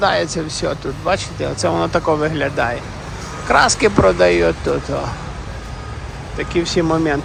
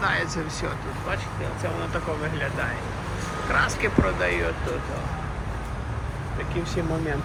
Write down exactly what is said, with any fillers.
Це все тут, бачите, оце воно тако виглядає. Краски продають тут, о. Такі всі моменти.